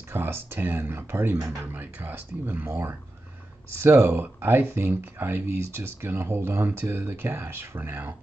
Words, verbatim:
cost ten. A party member might cost even more. So I think Ivy's just going to hold on to the cash for now.